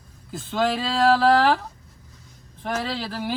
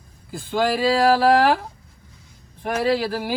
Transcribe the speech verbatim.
की सोयरे आला, सोयरे येतो मी